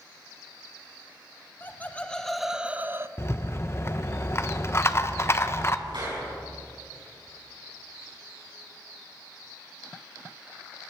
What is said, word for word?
(no speech)